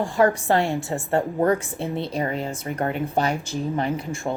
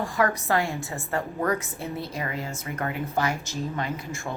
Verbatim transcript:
a HAARP scientist that works in the areas regarding five G mind control